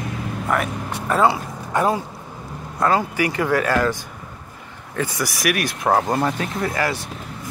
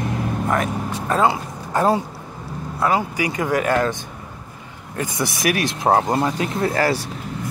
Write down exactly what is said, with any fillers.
I I don't I don't I don't think of it as it's the city's problem. I think of it as